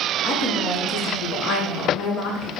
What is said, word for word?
I think the more interesting people I know, my rock